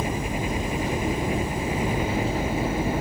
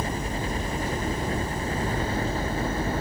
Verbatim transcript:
(no speech)